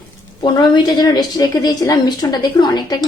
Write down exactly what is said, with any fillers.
পনেরো মিনিটের জন্য রেস্টে রেখে দিয়েছিলাম। মিষ্টনটা দেখুন অনেকটা